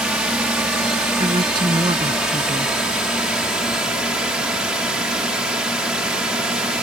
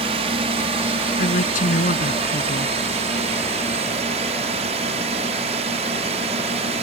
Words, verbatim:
Lifting your back, baby.